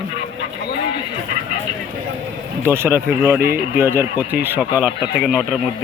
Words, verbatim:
দোসরা ফেব্রুয়ারি দুই হাজার পঁচিশ সকাল আটটা থেকে নটার মধ্যে